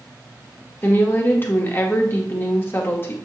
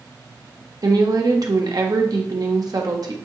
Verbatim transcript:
emulated to an ever-deepening subtlety.